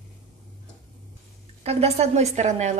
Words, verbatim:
Когда с одной стороны